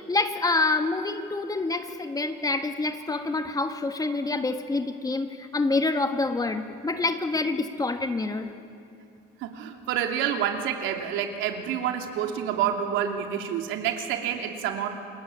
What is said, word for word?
Let's uh, moving to the next segment, that is let's talk about how social media basically became a mirror of the world, but like a very distorted mirror. For a real one sec, ev- like everyone is posting about the world new issues, and next second it's someone